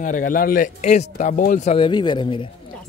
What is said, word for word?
A regalarle esta bolsa de víveres, mire.